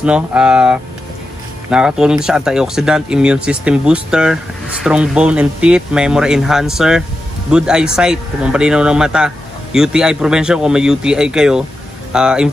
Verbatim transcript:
no? Uh, nakakatulong din siya, antioxidant, immune system booster, strong bone and teeth, memory enhancer, good eyesight, pampalinaw ng mata, U T I prevention kung may U T I kayo, uh,